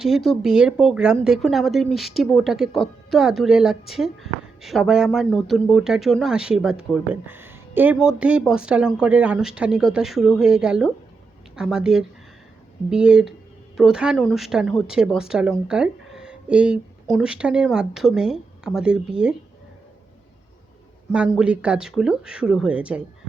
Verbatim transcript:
যেহেতু বিয়ের প্রোগ্রাম, দেখুন আমাদের মিষ্টি বউটাকে কত আদুরে লাগছে। সবাই আমার নতুন বউটার জন্য আশীর্বাদ করবেন। এর মধ্যেই বস্ত্রালঙ্কারের আনুষ্ঠানিকতা শুরু হয়ে গেল। আমাদের বিয়ের প্রধান অনুষ্ঠান হচ্ছে বস্ত্রালঙ্কার। এই অনুষ্ঠানের মাধ্যমে আমাদের বিয়ের মাঙ্গলিক কাজগুলো শুরু হয়ে যায়।